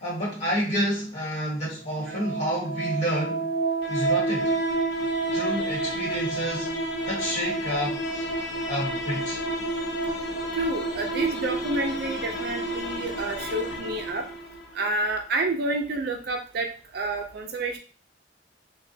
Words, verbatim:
Uh, but I guess uh, that's often how we learn, is not it? Through experiences that shake up a bit. True, uh, this documentary definitely uh, shook me up. Uh, I'm going to look up that uh, conservation